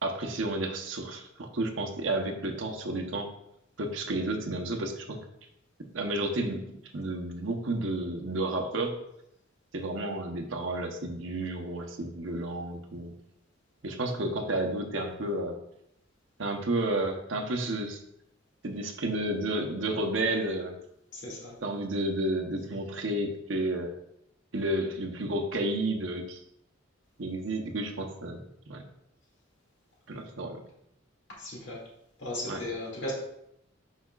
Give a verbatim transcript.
Après, si on va dire sur- surtout, je pense, et avec le temps, sur du temps, pas plus que les autres, c'est Damso, parce que je pense que la majorité de, de beaucoup de, de rappeurs, c'est vraiment des paroles assez dures ou assez violentes. Ou... Et je pense que quand t'es ado, t'es un peu, euh, t'as un peu, euh, t'as un peu ce, cet esprit de, de, de rebelle. euh, C'est ça. T'as envie de, de, de te montrer que t'es euh, t'es le, t'es le plus gros caïd euh, qui existe. Du coup, je pense, euh, ouais, non, c'est drôle. Super. Bon, Ouais. c'était, en tout cas,